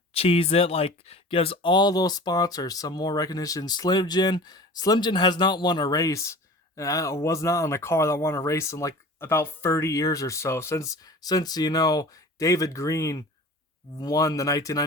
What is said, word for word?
Cheez-It, like, gives all those sponsors some more recognition. Slim Jim, Slim Jim has not won a race. Uh, was not on a car that won a race in like about thirty years or so since since you know David Green won the nineteen ninety